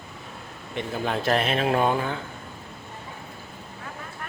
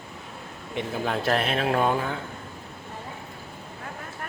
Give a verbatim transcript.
เป็นกำลังใจให้น้องๆนะฮะ